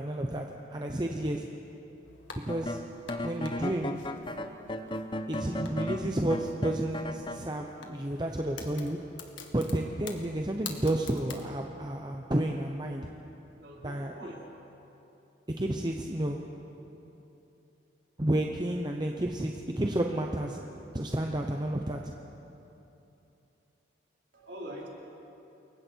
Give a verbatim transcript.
and all of that. And I said yes, because when you dream, it releases what doesn't serve you. That's what I tell you. But then there's, there's something it does to our, our, our brain, our mind, that it keeps it, you know, working, and then keeps it, it keeps what matters to stand out and all of that.